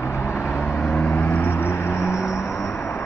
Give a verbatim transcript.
(no speech)